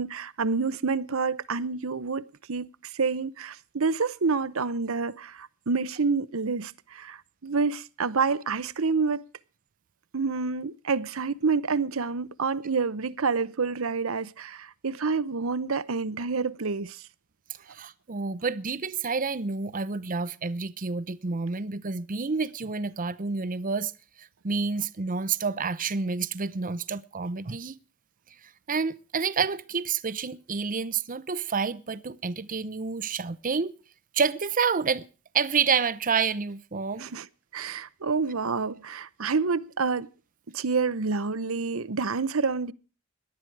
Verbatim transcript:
amusement park and you would keep saying this is not on the mission list which, uh, while I scream with mm, excitement and jump on every colorful ride as if I won the entire place. Oh, but deep inside, I know I would love every chaotic moment because being with you in a cartoon universe means non stop action mixed with non stop comedy. And I think I would keep switching aliens not to fight but to entertain you, shouting, check this out! And every time I try a new form. Oh wow, I would uh, cheer loudly, dance around